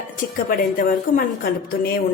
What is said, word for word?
చిక్కపడేంత వరకు మనం కలుపుతూనే